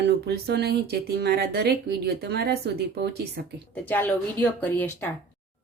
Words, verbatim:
ભૂલશો નહીં, જેથી મારા દરેક વિડીયો તમારા સુધી પહોંચી શકે। તો ચાલો વિડીયો કરીએ સ્ટાર્ટ।